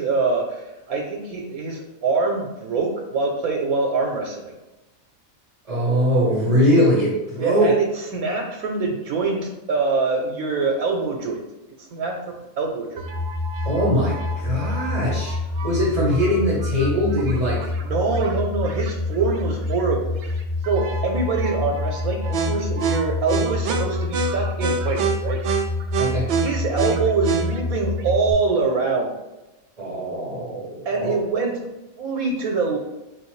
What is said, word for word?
Uh, I think he, his arm broke while playing while arm wrestling. Oh, really? It Yeah, and broke? it snapped from the joint, uh, your elbow joint. It snapped from elbow joint. Oh my gosh. Was it from hitting the table? Did he like No, no, no. His form was horrible. So everybody's arm wrestling. Of course, your elbow is supposed to be stuck in place, right? okay? His elbow was moving all around, Oh, and it oh, went fully to the